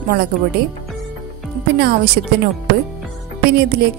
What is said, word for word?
മുളക് പൊടി, പിന്നെ ആവശ്യത്തിന് ഉപ്പ്, പിന്നെ ഇതിലേക്ക്